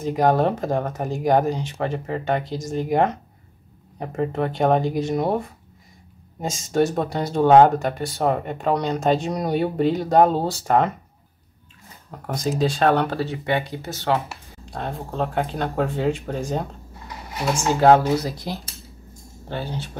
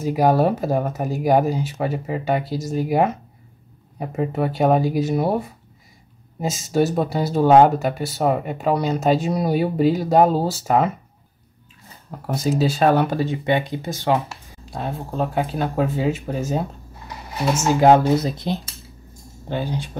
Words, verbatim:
Desligar a lâmpada, ela tá ligada, a gente pode apertar aqui e desligar. Apertou aqui, ela liga de novo. Nesses dois botões do lado, tá, pessoal? É para aumentar e diminuir o brilho da luz, tá? Eu consigo deixar a lâmpada de pé aqui, pessoal. Tá? Eu vou colocar aqui na cor verde, por exemplo. Eu vou desligar a luz aqui, pra gente